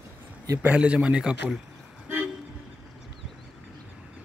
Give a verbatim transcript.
ये पहले ज़माने का पुल।